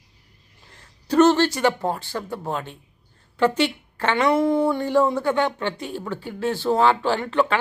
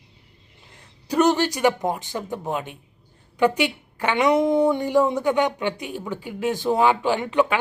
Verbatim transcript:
through which the parts of the body, ప్రతి కణం నీలో ఉంది కదా, ప్రతి ఇప్పుడు కిడ్నీస్ హార్ట్ అన్నింటిలో కణ